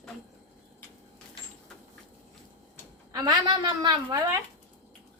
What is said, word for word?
เอามามามามาไว้ไว้